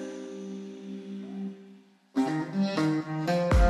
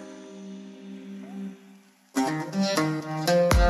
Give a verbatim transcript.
(no speech)